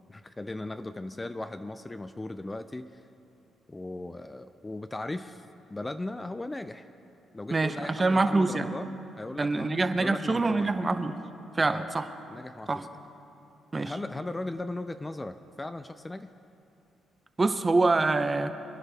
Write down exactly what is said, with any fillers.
خلينا ناخده كمثال واحد مصري مشهور دلوقتي و... وبتعريف بلدنا هو ناجح. لو جيت ماشي عشان معاه فلوس يعني، كان نجح نجح في شغله ونجح ومعاه فلوس فعلا. صح نجح معاه فلوس. ماشي. هل هل الراجل ده من وجهة نظرك فعلا شخص ناجح؟ بص هو